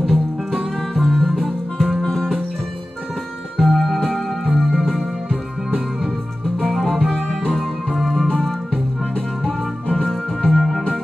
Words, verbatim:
(no speech)